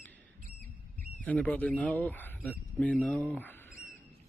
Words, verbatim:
Anybody know? Let me know.